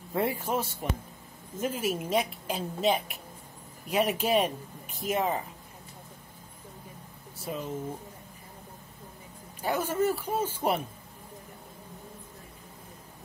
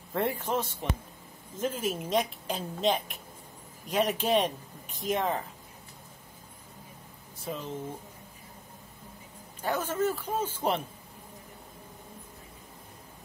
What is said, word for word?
Very close one. Literally neck and neck. Yet again, Kiara. So, that was a real close one.